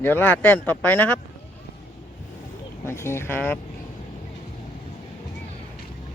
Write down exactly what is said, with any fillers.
เดี๋ยวล่าแต้มต่อไปนะครับโอเคครับ